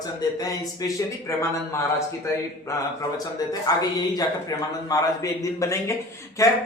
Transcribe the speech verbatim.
प्रवचन देते हैं, स्पेशली प्रेमानंद महाराज की तरह प्रवचन देते हैं। आगे यही जाकर प्रेमानंद महाराज भी एक दिन बनेंगे। खैर